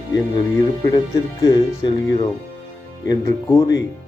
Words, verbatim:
எங்கள் இருப்பிடத்திற்கு செல்கிறோம் என்று கூறி